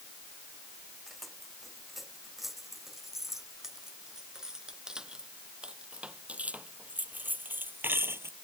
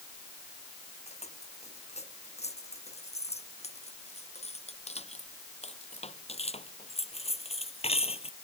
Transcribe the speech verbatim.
(no speech)